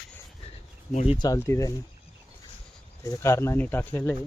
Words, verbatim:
मुळी चालते त्याने, त्याच्या कारणाने टाकलेलं आहे.